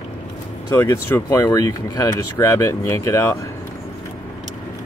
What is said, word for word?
until it gets to a point where you can kind of just grab it and yank it out.